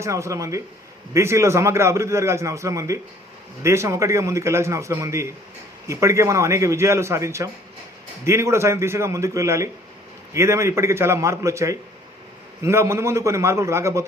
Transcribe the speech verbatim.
అవసరం ఉంది. బీసీలో సమగ్ర అభివృద్ధి జరగాల్సిన అవసరం ఉంది. దేశం ఒకటిగా ముందుకు వెళ్లాల్సిన అవసరం ఉంది. ఇప్పటికే మనం అనేక విజయాలు సాధించాం. దీన్ని కూడా సాధించే దిశగా ముందుకు వెళ్ళాలి. ఏదేమైనా ఇప్పటికే చాలా మార్పులు వచ్చాయి. ఇంకా ముందు ముందు కొన్ని మార్పులు రాకపోతే